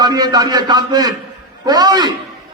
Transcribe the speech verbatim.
দাঁড়িয়ে দাঁড়িয়ে কাঁদবেন। কই